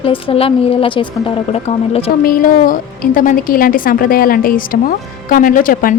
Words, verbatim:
ప్లేస్లలో మీరు ఎలా చేసుకుంటారో కూడా కామెంట్లో చెప్పండి. మీలో ఎంతమందికి ఇలాంటి సాంప్రదాయాలు అంటే ఇష్టమో కామెంట్లో చెప్పండి.